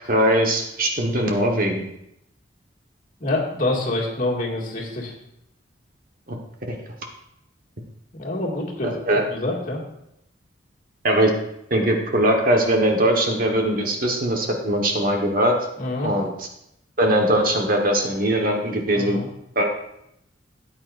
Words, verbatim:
Kreis bestimmt in Norwegen. Ja, da hast du recht, Norwegen ist richtig. Okay. Ja, aber gut gesagt, ja. gesagt ja. Ja, aber ich denke, Polarkreis, wenn er in Deutschland wäre, würden wir es wissen, das hätten wir schon mal gehört. Mhm. Und wenn er in Deutschland wäre, wäre es in den Niederlanden gewesen. Mhm.